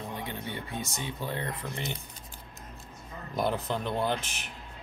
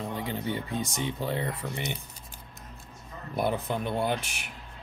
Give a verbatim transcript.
Only going to be a P C player for me. A lot of fun to watch.